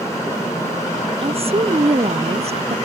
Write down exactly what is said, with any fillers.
I soon realized that